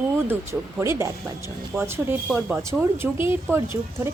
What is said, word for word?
দু চোখ ভরে দেখবার জন্য। বছরের পর বছর, যুগের পর যুগ ধরে